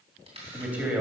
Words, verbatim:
material